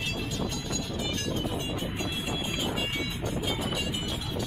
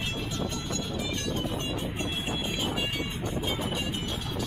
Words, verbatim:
(no speech)